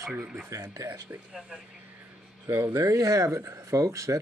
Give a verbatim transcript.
absolutely fantastic. So there you have it, folks. That's